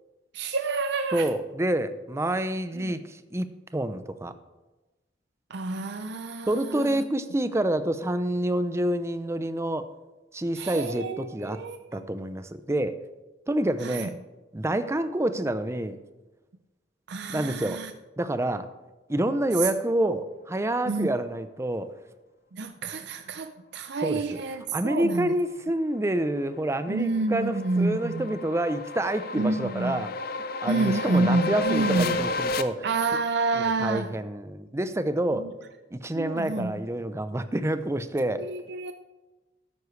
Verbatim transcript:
そう。で、毎日いっぽんとか。あソルトレークシティからだとさんじゅう、よんじゅうにん乗りの小さいジェット機があったと思います。で、とにかくね、大観光地なのに、なんですよ。だから、いろんな予約を早くやらないと、うん、なかなか大変そうアメリカに住んでる、ほら、アメリカの普通の人々が行きたいっていう場所だから、あのしかも夏休みとかですると、大変でしたけど、いちねんまえからいろいろ頑張って予約をして、